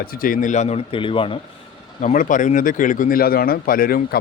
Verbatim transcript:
Touch ചെയ്യുന്നില്ല എന്നുള്ള തെളിവാണ്. നമ്മൾ പറയുന്നത് കേൾക്കുന്നില്ല. അതാണ് പലരും